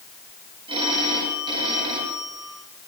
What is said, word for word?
(no speech)